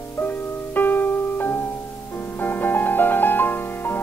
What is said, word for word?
(no speech)